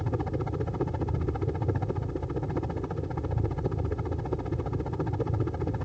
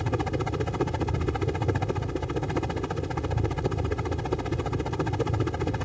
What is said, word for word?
(no speech)